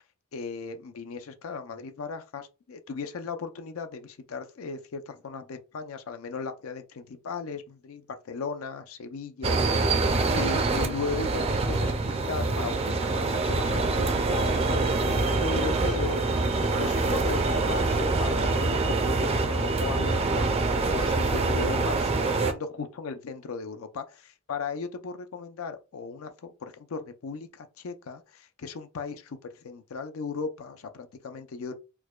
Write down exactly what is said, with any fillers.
eh, vinieses, claro, a Madrid-Barajas, eh, tuvieses la oportunidad de visitar eh, ciertas zonas de España, al menos las ciudades principales, Madrid, Barcelona, Sevilla, y luego tuvieses la oportunidad justo en el centro de Europa. Para ello te puedo recomendar, o una, por ejemplo, República Checa, que es un país súper central de Europa, o sea, prácticamente yo